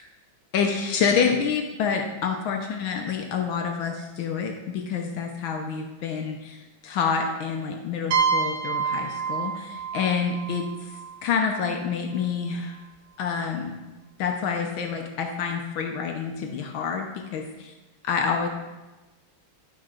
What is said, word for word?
It shouldn't be, but unfortunately, a lot of us do it because that's how we've been taught in, like, middle school through high school, and it's kind of, like, made me um, that's why I say, like, I find free writing to be hard because I always